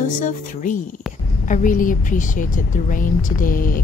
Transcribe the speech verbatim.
of three. I really appreciated the rain today.